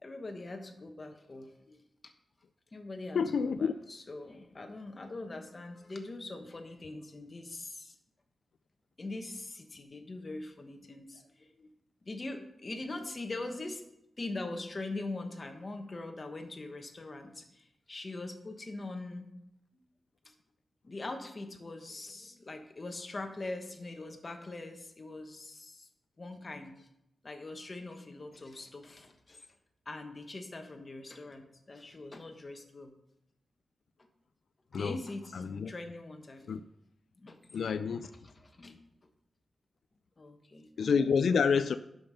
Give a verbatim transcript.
Everybody had to go back home. Everybody had to go back. So I don't I don't understand. They do some funny things in this in this city. They do very funny things. Did you you did not see there was this thing that was trending one time? One girl that went to a restaurant, she was putting on the outfit was like it was strapless, you know, it was backless, it was one kind, like it was showing off a lot of stuff. And they chased her from the restaurant that she was not dressed well. Did you No, see I'm it not. trending one time? Okay. No, I didn't. Okay. So it was it that restaurant?